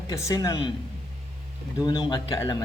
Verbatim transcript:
Kasi ng dunong at kaalaman